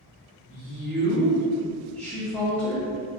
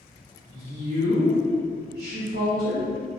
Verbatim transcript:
You? She faltered.